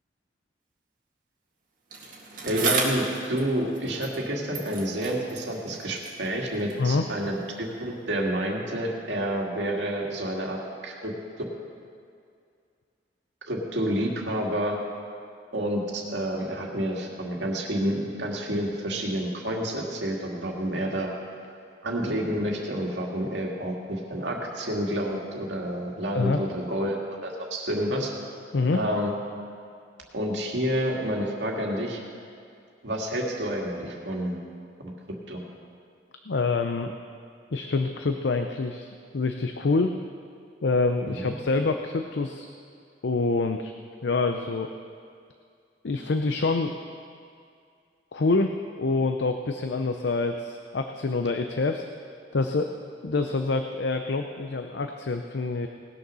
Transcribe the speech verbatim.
Hey Leon, du, ich hatte gestern ein sehr interessantes Gespräch mit Mhm. einem Typen, der meinte, er wäre so eine Art Krypto, Krypto-Liebhaber und ähm, er hat mir von ganz vielen, ganz vielen verschiedenen Coins erzählt und warum er da anlegen möchte und warum er überhaupt nicht an Aktien glaubt oder Land Aha. oder Gold oder sonst irgendwas. Mhm. Ähm, und hier meine Frage an dich. Was hältst du eigentlich von, von Krypto? Ähm, Ich finde Krypto eigentlich richtig cool. Ähm, ich Mhm. habe selber Kryptos und ja, also ich finde die schon cool und auch ein bisschen anders als Aktien oder E T Fs. Dass, er- dass er sagt, er glaubt nicht an Aktien, finde ich